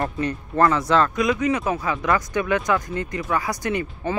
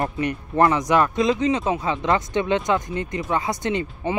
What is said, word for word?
Okni wana za kelugino tongkha drugs tablet chathini Tripura hastini